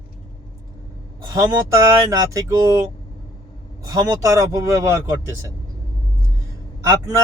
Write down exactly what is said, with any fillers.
ক্ষমতায় না থেকেও ক্ষমতার অপব্যবহার করতেছেন। আপনার